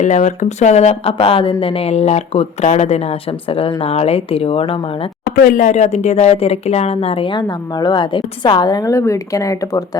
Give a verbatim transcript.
എല്ലാവർക്കും സ്വാഗതം. അപ്പൊ ആദ്യം തന്നെ എല്ലാവർക്കും ഉത്രാട ദിനാശംസകൾ. നാളെ തിരുവോണമാണ്. അപ്പോൾ എല്ലാവരും അതിൻ്റെതായ തിരക്കിലാണെന്നറിയാം. നമ്മളും അതെ. കുറച്ച് സാധനങ്ങൾ മേടിക്കാനായിട്ട് പുറത്ത്